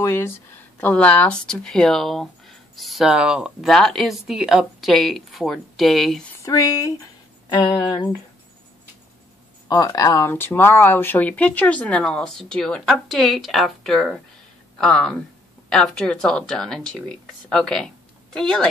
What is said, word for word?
always the last to peel. So that is the update for day three, and uh, um, tomorrow I will show you pictures, and then I'll also do an update after um, after it's all done in two weeks. Okay, see you later.